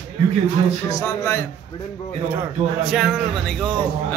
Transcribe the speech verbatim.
सबलाई च्यानल भनेको